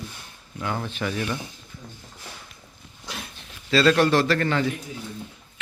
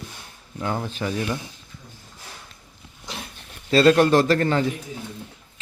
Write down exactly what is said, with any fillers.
ਆਹ ਅੱਛਾ ਜੀ ਇਹਦਾ। ਤੇ ਇਹਦੇ ਕੋਲ ਦੁੱਧ ਕਿੰਨਾ ਜੀ?